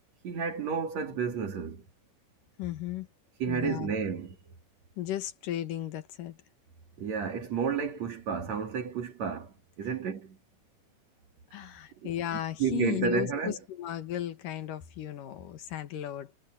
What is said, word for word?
He had no such businesses. Mm-hmm. He had his Yeah, name. just trading, that's it. Yeah, it's more like Pushpa. Sounds like Pushpa, isn't it? Yeah, You he get the used to reference? smuggle kind of, you know, sandalwood.